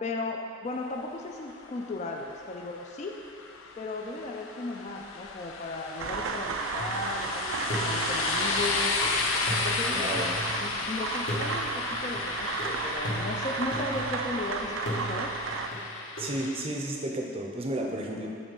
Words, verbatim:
Pero, bueno, tampoco sé si culturales, o sea, digo, sí, pero debe de haber como más, ¿no? Como para lugares para visitar, porque lo consideramos un poquito de no sé, no sabía qué otro lugar es. Sí, sí, sí, te capto. Pues mira, por ejemplo,